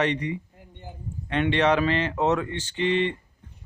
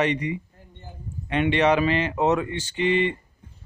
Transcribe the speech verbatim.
आई थी N D R में, और इसकी